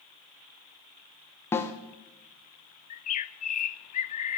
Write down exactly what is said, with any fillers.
(no speech)